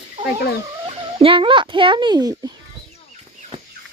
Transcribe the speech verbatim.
ไปกันเลยยังละแถวนี่